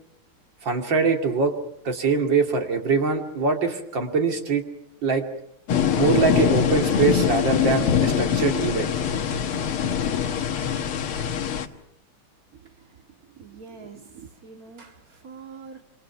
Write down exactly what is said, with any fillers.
fun Friday to work the same way for everyone? What if companies treat like more like an open space rather than a structured event? Yes, you know, for